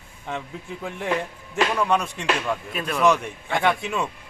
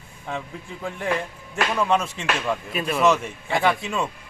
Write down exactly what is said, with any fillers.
বিক্রি করলে যে কোনো মানুষ কিনতে পারবে সহজেই, একা কিনুক